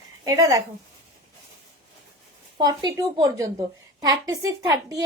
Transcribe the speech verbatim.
এটা দেখো forty two পর্যন্ত, থার্টি সিক্স থার্টি